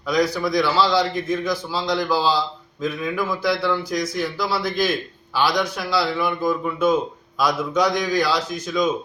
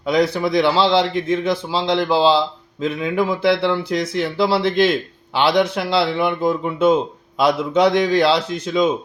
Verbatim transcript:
అలాగే శ్రీమతి రమా గారికి దీర్ఘ సుమంగళి భవ, మీరు నిండు ముత్తైతనం చేసి ఎంతోమందికి ఆదర్శంగా నిలవని కోరుకుంటూ ఆ దుర్గాదేవి ఆశీస్సులు